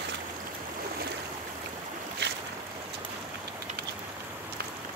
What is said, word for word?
(no speech)